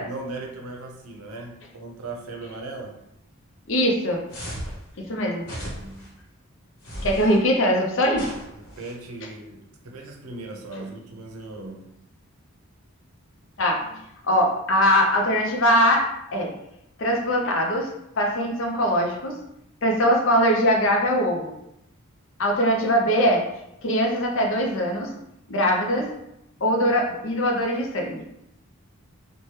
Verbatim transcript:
Não deve tomar vacina, né? Contra a febre amarela? Isso, isso mesmo. Quer que eu repita as opções? Repete, repete as primeiras só, as últimas eu... Tá. Ó, a alternativa A é transplantados, pacientes oncológicos, pessoas com alergia grave ao ovo. A alternativa B é crianças até dois anos, grávidas ou doadores de sangue.